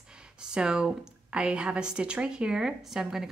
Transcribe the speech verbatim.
So I have a stitch right here, so I'm going to